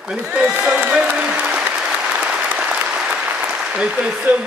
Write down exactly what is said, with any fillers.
And if there's so many, and if there's so